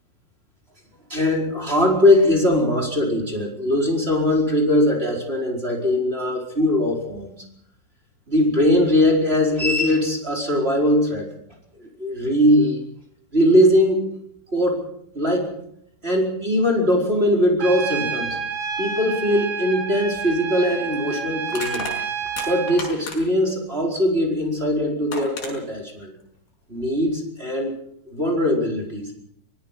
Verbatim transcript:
And heartbreak is a master teacher. Losing someone triggers attachment anxiety in a few raw forms. The brain reacts as if it's a survival threat, re- releasing quote like and even dopamine withdrawal symptoms. People feel intense physical and emotional pain, but this experience also give insight into their own attachment, needs, and vulnerabilities.